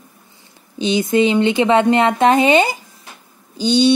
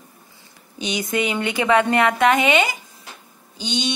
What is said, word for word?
ई से इमली के बाद में आता है ई